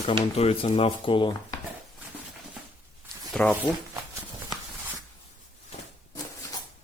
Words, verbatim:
яка монтується навколо трапу.